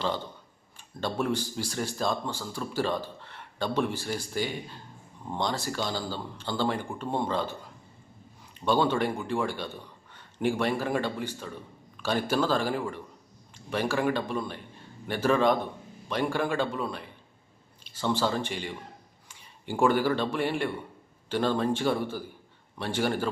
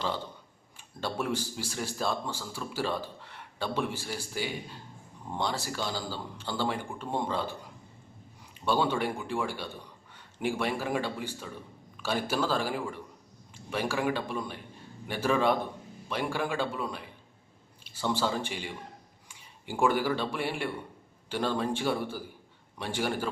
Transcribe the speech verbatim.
రాదు. డబ్బులు విస్ విసిరేస్తే ఆత్మసంతృప్తి రాదు. డబ్బులు విసిరేస్తే మానసిక ఆనందం, అందమైన కుటుంబం రాదు. భగవంతుడేం గుడ్డివాడు కాదు. నీకు భయంకరంగా డబ్బులు ఇస్తాడు, కానీ తిన్నది అరగనివాడు. భయంకరంగా డబ్బులు ఉన్నాయి, నిద్ర రాదు. భయంకరంగా డబ్బులు ఉన్నాయి, సంసారం చేయలేవు. ఇంకోటి దగ్గర డబ్బులు ఏం లేవు, తిన్నది మంచిగా అరుగుతుంది, మంచిగా నిద్ర